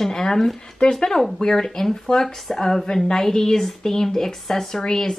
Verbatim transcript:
and M, there's been a weird influx of nineties themed accessories